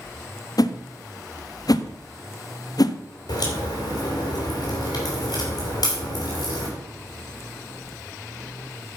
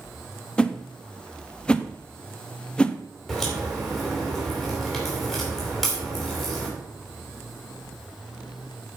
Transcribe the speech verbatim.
(no speech)